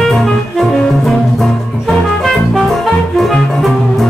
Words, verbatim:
(no speech)